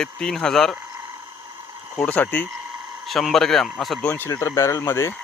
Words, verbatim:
तीन हजार खोडसाठी शंभर ग्रॅम असं दोनशे लिटर बॅरलमध्ये